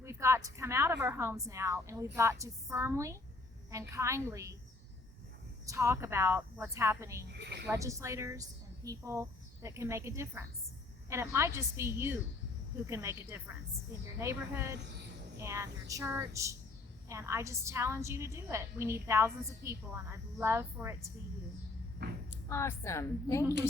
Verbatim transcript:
we've got to come out of our homes now, and we've got to firmly and kindly talk about what's happening with legislators and people that can make a difference. And it might just be you who can make a difference in your neighborhood and your church. And I just challenge you to do it. We need thousands of people, and I'd love for it to be you. Awesome. Thank you